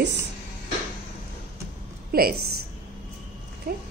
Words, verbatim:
this place. Okay.